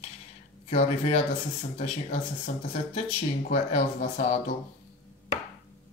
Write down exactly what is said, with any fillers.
che ho rifredato a sessantasette virgola cinque e ho svasato.